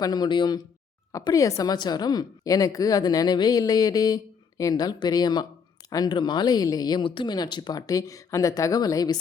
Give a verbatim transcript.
பண்ண முடியும். அப்படியா சமாச்சாரம்? எனக்கு அது நினைவே இல்லையேடே என்றாள் பெரியம்மா. அன்று மாலையிலேயே முத்து மீனாட்சி பாட்டி அந்த தகவலை